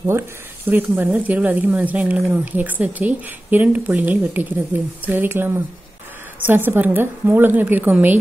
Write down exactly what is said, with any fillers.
Four இப்படி இருக்கும் பாருங்கள். ஜீரோவில் அதிகமாக இருந்துச்சுன்னா என்ன எழுதணும்? எக்ஸ் அச்சை இரண்டு புள்ளிகளில் வெட்டுகிறது. சரி, வைக்கலாமா? ஸோ அடுத்து பாருங்கள், மூலகம் எப்படி இருக்கும்? மெய்